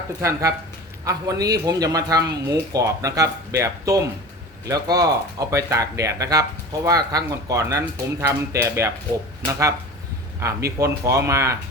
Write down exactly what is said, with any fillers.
ทุกท่านครับอ่ะวันนี้ผมจะมาทำหมูกรอบนะครับแบบต้มแล้วก็เอาไปตากแดดนะครับเพราะว่าครั้งก่อนๆนั้นผมทำแต่แบบอบนะครับอ่ะมีคนขอมา